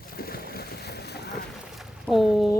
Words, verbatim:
โอ้